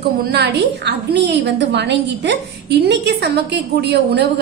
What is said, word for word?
முன்னாடி அக்னியை வந்து வணங்கிட்டு இன்னைக்கு சமைக்கக்கூடிய உணவுகள்